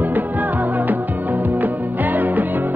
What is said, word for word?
(no speech)